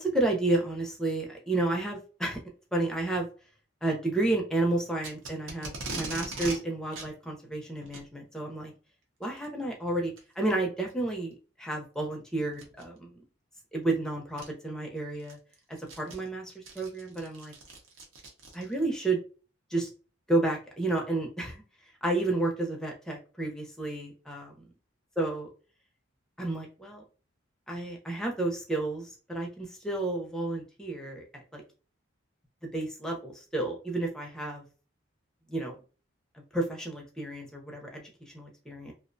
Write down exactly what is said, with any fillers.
That's a good idea, honestly. Uh, you know, I have it's funny, I have a degree in animal science and I have my master's in wildlife conservation and management, so I'm like, "Why haven't I already" I mean, I definitely have volunteered, um, s with nonprofits in my area as a part of my master's program, but I'm like, I really should just go back, you know, and I even worked as a vet tech previously, um, so I'm like, "Well, I I have those skills, but I can still volunteer at, like, the base level still, even if I have, you know, a professional experience or whatever educational experience."